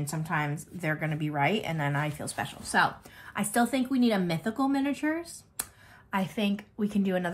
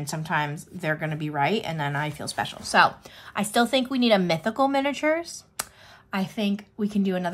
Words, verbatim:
And sometimes they're going to be right, and then I feel special. So I still think we need a mythical miniatures. I think we can do another